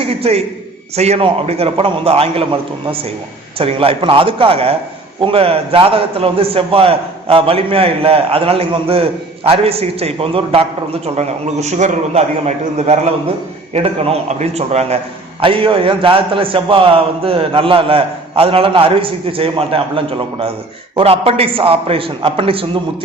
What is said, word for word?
சிகிச்சை செய்யணும் அப்படிங்கிறப்ப நம்ம வந்து ஆங்கில மருத்துவம் தான் செய்வோம். சரிங்களா? இப்போ நான் அதுக்காக உங்கள் ஜாதகத்தில் வந்து செவ்வாய் வலிமையாக இல்லை, அதனால் நீங்கள் வந்து அறுவை சிகிச்சை, இப்போ வந்து ஒரு டாக்டர் வந்து சொல்கிறாங்க உங்களுக்கு சுகர் வந்து அதிகமாகிட்டு இந்த விரலை வந்து எடுக்கணும் அப்படின்னு சொல்கிறாங்க. ஐயோ என் ஜாதகத்தில் செவ்வாய் வந்து நல்லா இல்லை, அதனால நான் அறுவை சிகிச்சை செய்ய மாட்டேன் அப்படிலாம் சொல்லக்கூடாது. ஒரு அப்பெண்டிக்ஸ் ஆப்ரேஷன், அப்பெண்டிக்ஸ் வந்து முத்தி